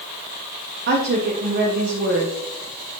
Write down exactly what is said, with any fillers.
I took it and read these words.